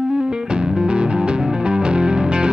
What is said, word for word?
(no speech)